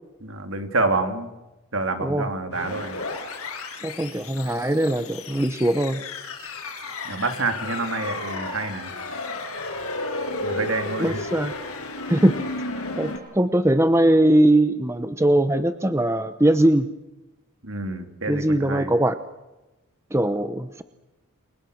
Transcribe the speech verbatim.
Đứng chờ bóng, chờ đá bóng cho đá thôi. Sao không kiểu hăng hái đây là kiểu đi xuống thôi. Ở Barca thì năm nay thì hay này. Hơi đen thôi. Barca. Không, tôi thấy năm nay mà đội châu Âu hay nhất chắc là pê ét giê. Ừ, pê ét giê năm nay có quả kiểu